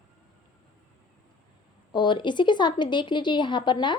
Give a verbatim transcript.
और इसी के साथ में देख लीजिए यहाँ पर ना